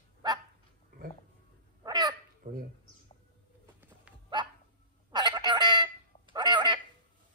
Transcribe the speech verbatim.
बढ़िया।